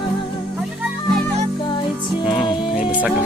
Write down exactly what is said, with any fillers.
Hmm, may masaka.